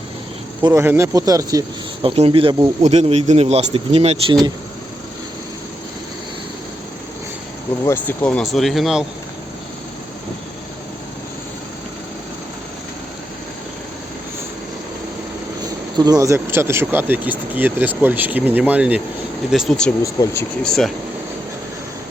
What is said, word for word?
Пороги не потерті. Автомобіля був один єдиний власник в Німеччині. Лобове стекло у нас оригінал. Тут у нас як почати шукати, якісь такі є три скольчики мінімальні, і десь тут ще був скольчик, і все.